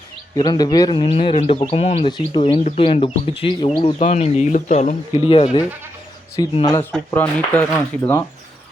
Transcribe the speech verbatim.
இரண்டு பேர் நின்று ரெண்டு பக்கமும் அந்த சீட்டு எண்டு டு எண்டு பிடிச்சி எவ்வளோ தான் நீங்கள் இழுத்தாலும் கிழியாது. சீட்டு நல்லா சூப்பராக நீட்டான சீட்டு தான்.